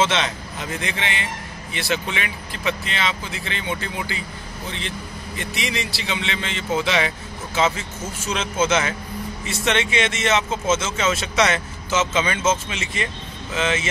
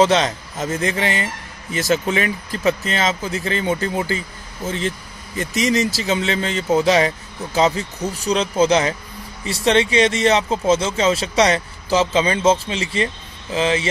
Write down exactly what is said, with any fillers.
पौधा है। आप ये देख रहे हैं, ये सकुलेंट की पत्तियां आपको दिख रही मोटी मोटी, और ये ये तीन इंच गमले में ये पौधा है, तो काफ़ी खूबसूरत पौधा है। इस तरह के यदि आपको पौधों की आवश्यकता है तो आप कमेंट बॉक्स में लिखिए।